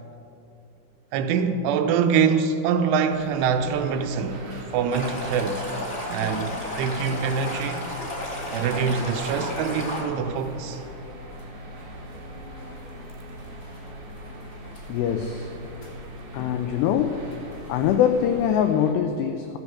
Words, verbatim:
I think outdoor games are like a natural medicine for mental health, and they give energy, reduce the stress, and improve the focus. Yes. And you know, another thing I have noticed is